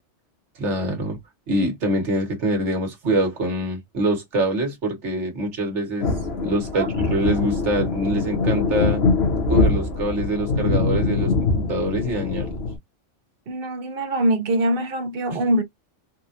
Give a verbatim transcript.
Claro, y también tienes que tener, digamos, cuidado con los cables, porque muchas veces los cachorros les gusta, les encanta coger los cables de los cargadores de los computadores y dañarlos. No, dímelo a mí, que ya me rompió un blo-